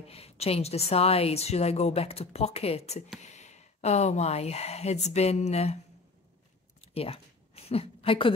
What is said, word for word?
change the size? Should I go back to pocket? Oh my, it's been, uh, yeah, I couldn't